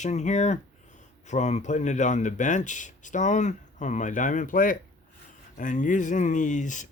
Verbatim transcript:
here from putting it on the bench stone on my diamond plate, and using these